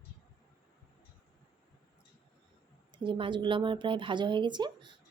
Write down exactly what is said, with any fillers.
যে মাছগুলো আমার প্রায় ভাজা হয়ে গেছে,